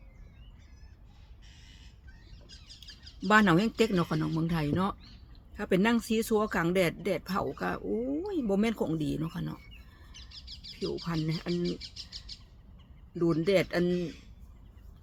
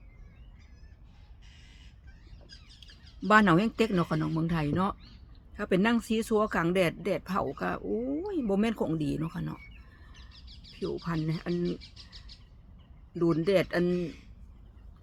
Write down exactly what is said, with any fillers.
บ้านหนาวแห้งเต็กเนาะกับน้องเมืองไทยเนาะถ้าเป็นนั่งซีซัวกลางแดดแดดเผาก็โอ้ยโมเมนต์ของดีเนาะค่ะเนาะผิวพรรณเนี่ยอันโดนแดดอัน